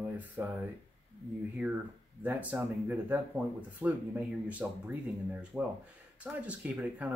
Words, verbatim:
If uh, you hear that sounding good at that point with the flute, you may hear yourself breathing in there as well. So I just keep it at kind of